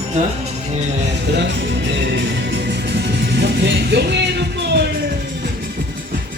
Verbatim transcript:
자, 예, 그 다음, 예, 이렇게 용의 눈물.